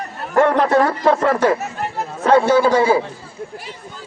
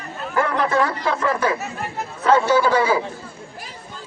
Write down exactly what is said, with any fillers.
গোল মাঠের উত্তর প্রান্তে সাইড লাইনে বাইরে